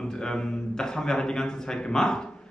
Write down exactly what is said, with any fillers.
Und ähm, das haben wir halt die ganze Zeit gemacht.